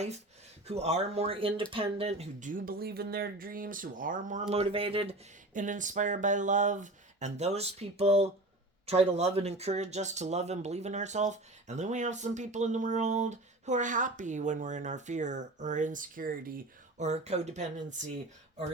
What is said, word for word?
life, who are more independent, who do believe in their dreams, who are more motivated and inspired by love. And those people try to love and encourage us to love and believe in ourselves. And then we have some people in the world who are happy when we're in our fear or insecurity or codependency or